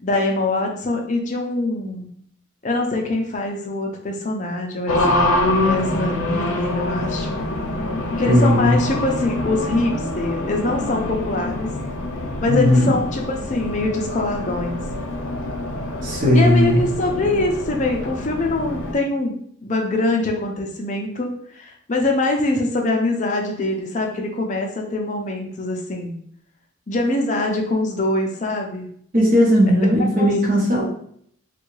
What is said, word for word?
da Emma Watson e de um. Eu não sei quem faz o outro personagem, o Ezra, Ezra Miller, eu acho. Que eles são mais, tipo assim, os hipsters. Eles não são populares, mas eles são, tipo assim, meio descoladões. E é Sei. meio que sobre isso, assim, meio, o filme não tem um, um grande acontecimento, mas é mais isso, sobre a amizade dele, sabe? Que ele começa a ter momentos, assim, de amizade com os dois, sabe? Esse Ezra É bem Miller, ele foi meio legalzinho. cancelado.